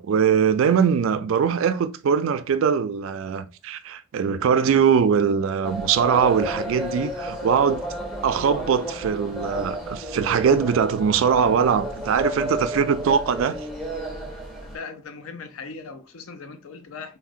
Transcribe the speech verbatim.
ودايما بروح اخد كورنر كده ال- الكارديو والمصارعة والحاجات دي، واقعد اخبط في ال- في الحاجات بتاعت المصارعة والعب. انت عارف انت تفريغ الطاقة ده. لا ده مهم الحقيقه، وخصوصا زي ما انت قلت بقى